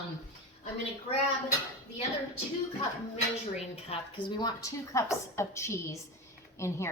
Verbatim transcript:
Um, I'm going to grab the other two cup measuring cup because we want two cups of cheese in here.